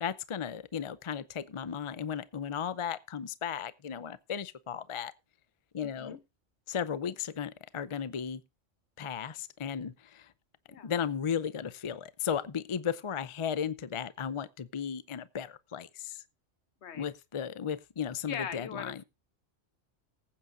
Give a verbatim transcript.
that's gonna, you know, kinda take my mind, and when I when all that comes back, you know, when I finish with all that, you know, Mhm. several weeks are gonna are gonna be past, and Yeah. then I'm really gonna feel it. So, be e before I head into that, I want to be in a better place Right. with the with, you know, some of the Yeah, you wanna deadline.